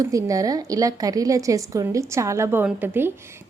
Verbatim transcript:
తిన్నారా? ఇలా కర్రీలా చేసుకోండి, చాలా బాగుంటుంది.